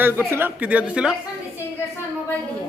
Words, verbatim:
করছিলাম কি দিয়ে দিছিলাম?